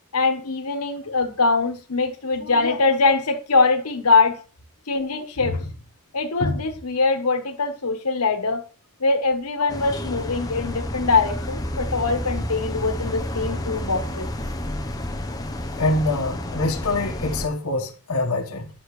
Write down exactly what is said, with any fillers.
and evening uh, gowns mixed with janitors and security guards changing shifts. It was this weird vertical social ladder where everyone was moving in different directions but all contained within the same few boxes. And the restaurant itself was imagined.